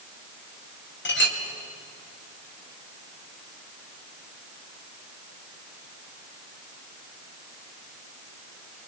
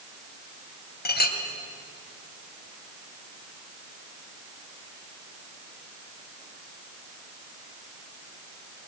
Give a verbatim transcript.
(no speech)